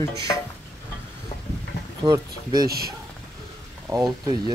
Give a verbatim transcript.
uch to'rt besh olti